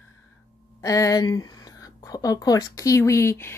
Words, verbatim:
and of course kiwi